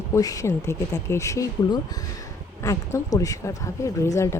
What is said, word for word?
question থেকে থাকে সেইগুলো একদম পরিষ্কারভাবে রেজাল্ট